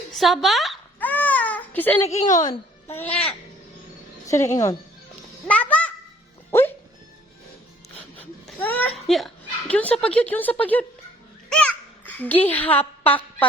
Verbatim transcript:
Saba? Kasi nag-ingon? Saan nag-ingon? Baba! Uy! Ya, yun sa pagyod, yun sa pagyod. Gihapak pa.